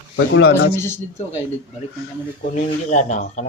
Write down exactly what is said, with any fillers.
Pag kulana. Si Missus dito kay balik man kami dito. Kunin nila na.